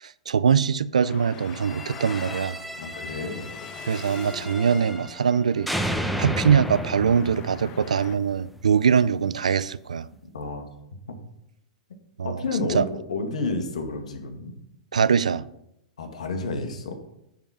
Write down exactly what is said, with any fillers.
저번 시즌까지만 해도 엄청 못했단 말이야. 아 그래? 그래서 아마 작년에 막 사람들이 라피냐가 발롱도르 받을 거다 하면은 욕이란 욕은 다 했을 거야. 아. 어 하필이면 진짜. 어 어디에 있어 그럼 지금? 바르샤. 아 바르샤에 있어?